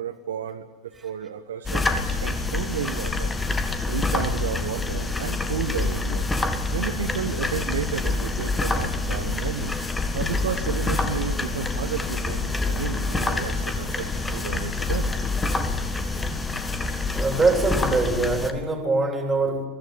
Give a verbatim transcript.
Upon before a customer cool down your water and cool down. Many people ever made a decision on home, not because they didn't use it from other people to do it. Uh, that's a good idea. Having a pond in our